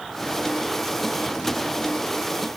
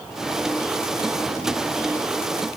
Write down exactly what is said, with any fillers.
(no speech)